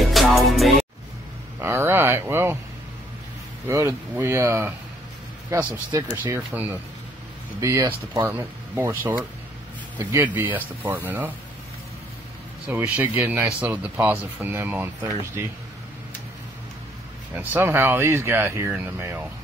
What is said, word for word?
Call me. All right, well, we we uh got some stickers here from the, the B S department, bore sort, the good B S department, huh? So we should get a nice little deposit from them on Thursday. And somehow these got here in the mail.